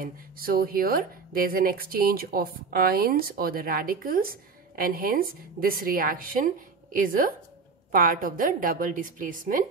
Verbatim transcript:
So here there's an exchange of ions or the radicals, and hence this reaction is a part of the double displacement